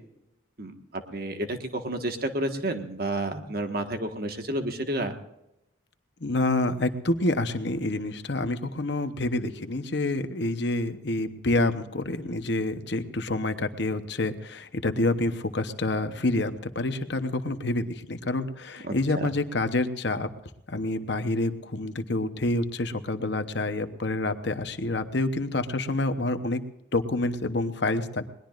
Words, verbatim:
হুম, আপনি এটা কি কখনো চেষ্টা করেছিলেন? বা আপনার মাথায় কখনো এসেছিল বিষয়টা? না, একদমই আসেনি এই জিনিসটা। আমি কখনো ভেবে দেখিনি যে এই যে এই ব্যায়াম করে নিজে যে একটু সময় কাটিয়ে হচ্ছে এটা দিয়েও আমি ফোকাসটা ফিরিয়ে আনতে পারি সেটা আমি কখনো ভেবে দেখিনি। কারণ এই যে আচ্ছা। আমার যে কাজের চাপ, আমি বাহিরে ঘুম থেকে উঠেই হচ্ছে সকালবেলা যাই, একবারে রাতে আসি। রাতেও কিন্তু আসার সময় আমার অনেক ডকুমেন্টস এবং ফাইলস থাকে।